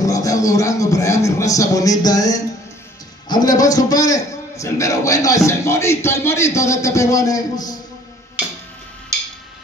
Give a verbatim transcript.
Rodeado Durango, por allá mi raza bonita, ¿eh? Hable pues, compadre. Sendero bueno es el monito, el monito de Tepehuanes.